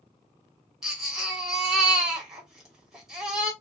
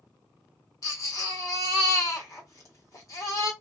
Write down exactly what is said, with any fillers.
(no speech)